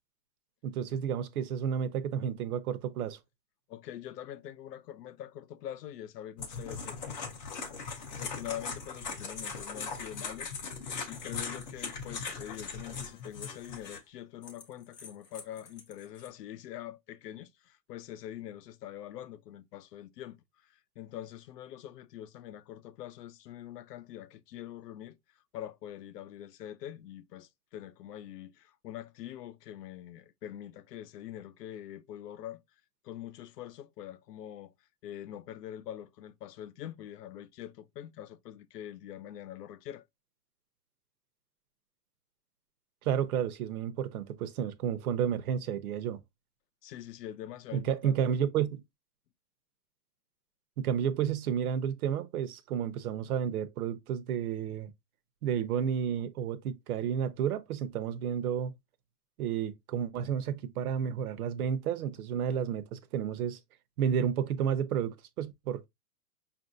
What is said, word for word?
Entonces, digamos que esa es una meta que también tengo a corto plazo. Ok, yo también tengo una cor- meta a corto plazo y es abrir un C D T. Afortunadamente, pues los últimos meses no han sido malos y creo yo que, pues, evidentemente, si tengo ese dinero quieto en una cuenta que no me paga intereses así y sea pequeños, pues ese dinero se está devaluando con el paso del tiempo. Entonces, uno de los objetivos también a corto plazo es reunir una cantidad que quiero reunir para poder ir a abrir el C D T y pues tener como ahí un activo que me permita que ese dinero que he podido ahorrar con mucho esfuerzo pueda como eh, no perder el valor con el paso del tiempo y dejarlo ahí quieto pues, en caso pues de que el día de mañana lo requiera. Claro, claro, sí es muy importante pues tener como un fondo de emergencia, diría yo. Sí, sí, sí, es demasiado En, ca- en importante. cambio, yo pues, en cambio, yo pues estoy mirando el tema, pues como empezamos a vender productos de, de Avon y o Boticario y Natura, pues estamos viendo eh, cómo hacemos aquí para mejorar las ventas. Entonces, una de las metas que tenemos es vender un poquito más de productos, pues por